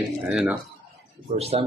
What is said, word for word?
Ayan, no? First time